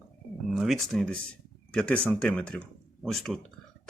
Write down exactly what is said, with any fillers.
на відстані десь п'ять сантиметрів. Ось тут.